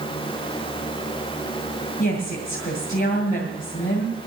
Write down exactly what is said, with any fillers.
Yes, it's Christiane, Memphis Lim.